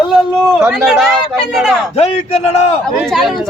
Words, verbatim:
Kannada Kannada Jai Kannada.